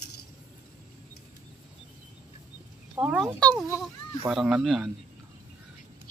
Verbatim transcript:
Parang tanga. Parang ano yan.